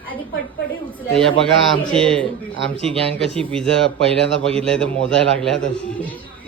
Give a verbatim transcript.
तर या बघा आमची आमची गँग कशी पिझ्झा पहिल्यांदा बघितलंय तर मोजायला लागल्या तशी.